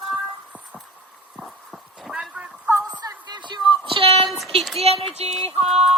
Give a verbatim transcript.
Remember, pulse gives you options. Keep the energy high.